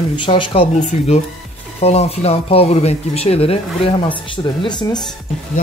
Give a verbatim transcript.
şarj kablosuydu falan filan, powerbank gibi şeyleri buraya hemen sıkıştırabilirsiniz.